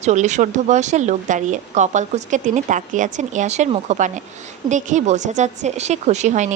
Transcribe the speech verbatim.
চল্লিশ ঊর্ধ্ব বয়সের লোক দাঁড়িয়ে, কপাল কুঁচকে তিনি তাকিয়ে আছেন ইয়াসের মুখপানে। দেখেই বোঝা যাচ্ছে সে খুশি হয়নি